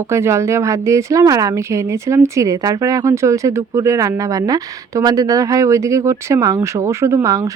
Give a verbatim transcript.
ওকে জল দেওয়া ভাত দিয়েছিলাম আর আমি খেয়ে নিয়েছিলাম চিড়ে। তারপরে এখন চলছে দুপুরে রান্না বান্না। তোমাদের দাদাভাই ওইদিকে করছে মাংস, ও শুধু মাংস